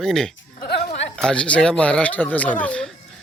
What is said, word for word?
नाही आज सगळ्या महाराष्ट्रातच जाऊ देत.